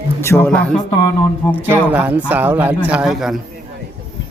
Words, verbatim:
โชว์หลานโชว์หลานสาวหลานชายก่อน